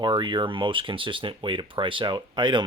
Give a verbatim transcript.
are your most consistent way to price out items.